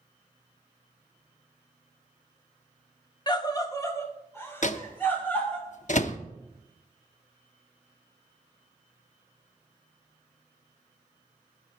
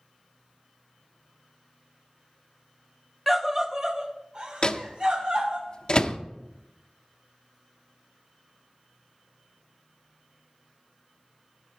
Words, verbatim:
(no speech)